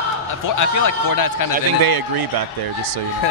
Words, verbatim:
I feel like Fortnite's kind of. I think it. they agree back there, just so you know.